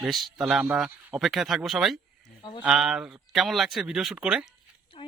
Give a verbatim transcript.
বেশ, তাহলে আমরা অপেক্ষায় থাকবো সবাই। আর কেমন লাগছে ভিডিও শুট করে?